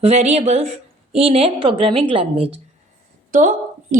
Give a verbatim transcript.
variables in a programming language. तो